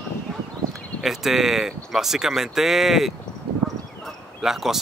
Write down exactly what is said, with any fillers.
Este, básicamente las cosas